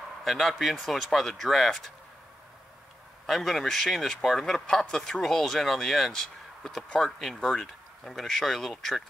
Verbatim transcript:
and not be influenced by the draft, I'm going to machine this part. I'm going to pop the through holes in on the ends with the part inverted. I'm going to show you a little trick.